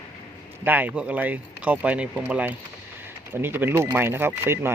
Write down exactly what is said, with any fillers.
ได้พวกอะไรเข้าไปในพวงมาลัยวันนี้จะเป็นลูกใหม่นะครับฟิตใหม่